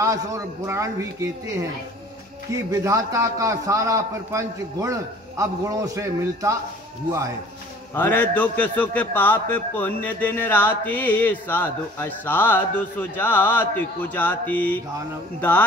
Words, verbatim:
और पुराण भी कहते हैं कि विधाता का सारा प्रपंच गुण अवगुणों से मिलता हुआ है। अरे दुख सुख पाप पुण्य दिन राति, साधु असाधु सुजाति कुजाति दानव दान